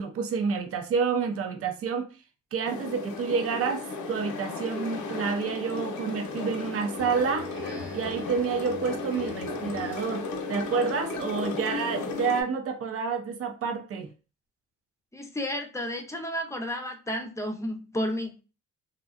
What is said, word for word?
lo puse en mi habitación, en tu habitación, que antes de que tú llegaras, tu habitación la había yo convertido en una sala y ahí tenía yo puesto mi respirador. ¿Te acuerdas? ¿O ya, ya no te acordabas de esa parte? Sí, es cierto, de hecho no me acordaba tanto por mi